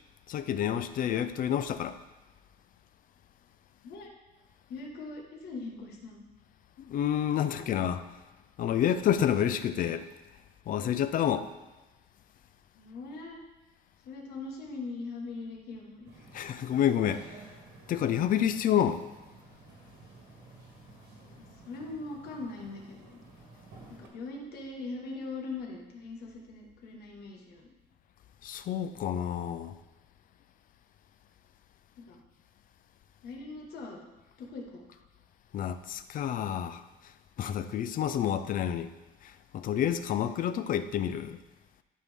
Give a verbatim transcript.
さっき電話して予約取り直したから。予約いつに変更したの？うーん、なんだっけな。あの予約取れたのが嬉しくて忘れちゃったかも。えー、それ楽しみにリハビリできるの？ごめんごめん。てかリハビリ必要なの？それも分かんないんだけど、なんか病院ってリハビリ終わるまで退院させてくれないイメージある。そうかな。来年の夏はどこ行こうか。夏か。まだクリスマスも終わってないのに、まあ、とりあえず鎌倉とか行ってみる？